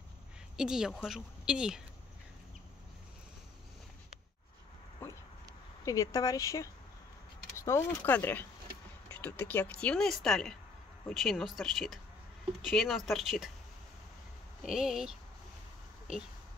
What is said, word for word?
Иди, я ухожу. Иди. Ой. Привет, товарищи. Снова вы в кадре. Что-то вы такие активные стали. Ой, чей нос торчит? Чей нос торчит? Эй. Эй.